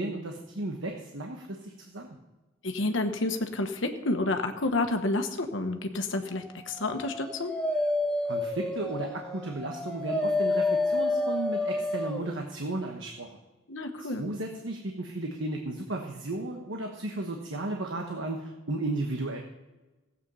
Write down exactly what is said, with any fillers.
und das Team wächst langfristig zusammen. Wie gehen dann Teams mit Konflikten oder akkurater Belastung um? Gibt es dann vielleicht extra Unterstützung? Konflikte oder akute Belastungen werden oft in Reflexionsrunden mit externer Moderation angesprochen. Na cool. Zusätzlich bieten viele Kliniken Supervision oder psychosoziale Beratung an, um individuell